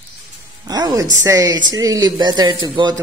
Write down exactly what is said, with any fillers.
I would say it's really better to go to